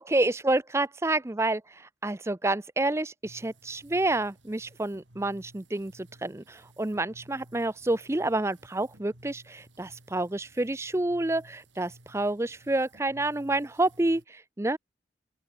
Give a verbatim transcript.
Okay, ich wollte grad sagen, weil also, ganz ehrlich, ich hätte es schwer, mich von manchen Dingen zu trennen. Und manchmal hat man ja auch so viel, aber man braucht wirklich das brauche ich für die Schule, das brauche ich für, keine Ahnung, mein Hobby, ne?